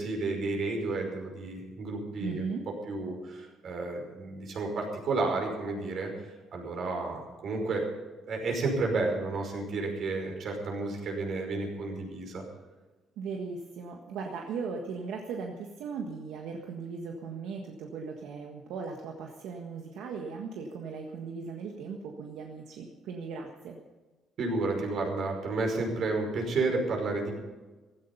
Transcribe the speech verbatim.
Sì, dei dei Radiohead o di gruppi un Mh-mh. po' più, ehm, diciamo particolari, come dire, allora comunque è è sempre bello, no, sentire che certa musica viene viene condivisa. Verissimo. Guarda, io ti ringrazio tantissimo di aver condiviso con me tutto quello che è un po' la tua passione musicale e anche come l'hai condivisa nel tempo con gli amici, quindi grazie. Figurati, guarda, per me è sempre un piacere parlare di